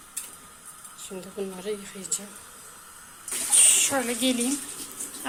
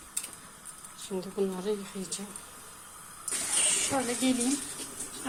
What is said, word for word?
Şimdi bunları yıkayacağım. Şöyle geleyim.